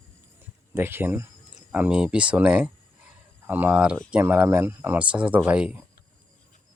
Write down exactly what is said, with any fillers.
দেখেন আমি পিছনে, আমার ক্যামেরাম্যান আমার চাচাতো ভাই